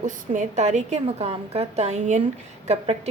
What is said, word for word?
उसमें तारीख़ मकाम का तयन का प्रैक्टिकल